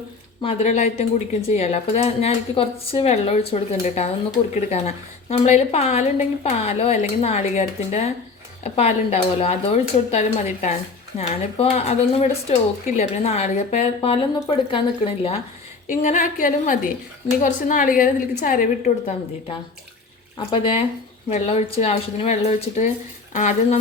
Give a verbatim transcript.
മധുരമുള്ളതായിട്ടും കുടിക്കുകയും ചെയ്യാമല്ലോ. അപ്പോൾ ഞാൻ എനിക്ക് കുറച്ച് വെള്ളം ഒഴിച്ചു കൊടുക്കുന്നുണ്ട് കേട്ടോ. അതൊന്ന് കുറുക്കിയെടുക്കാനാണ്. നമ്മളതിൽ പാലുണ്ടെങ്കിൽ പാലോ അല്ലെങ്കിൽ നാളികേരത്തിൻ്റെ പാലുണ്ടാവുമല്ലോ അതോ ഒഴിച്ചു കൊടുത്താലും മതി കേട്ടോ. ഞാനിപ്പോൾ അതൊന്നും ഇവിടെ സ്റ്റോക്കില്ല. പിന്നെ നാളികേര പാലൊന്നും ഇപ്പോൾ എടുക്കാൻ നിൽക്കണില്ല. ഇങ്ങനെ ആക്കിയാലും മതി. ഇനി കുറച്ച് നാളികേരം ഇതിലേക്ക് ചരവിട്ട് കൊടുത്താൽ മതി കേട്ടോ. അപ്പോൾ അതേ വെള്ളം ഒഴിച്ച് ആവശ്യത്തിന് വെള്ളം ഒഴിച്ചിട്ട് ആദ്യം